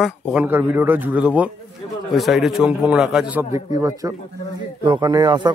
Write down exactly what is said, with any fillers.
ওখানকার ভিডিওটা জুড়ে দেবো। ওই সাইডে চোং ফোং রাখা আছে, সব দেখতেই পাচ্ছ। তো ওখানে আসা